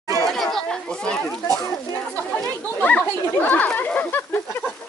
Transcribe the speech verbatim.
抑えてるんですよ。